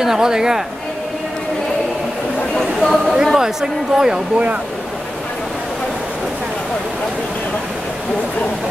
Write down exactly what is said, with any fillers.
係我哋嘅，應該係星哥油杯啊！